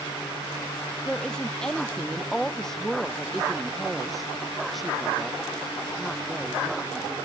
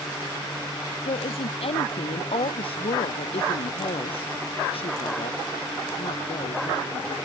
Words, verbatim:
"There isn't anything in all this world that isn't in Paris," she blurted out, not very happily.